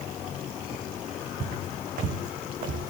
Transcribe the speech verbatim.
(no speech)